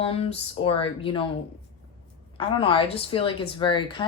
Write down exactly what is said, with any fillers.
problems, or, you know, I don't know, I just feel like it's very kind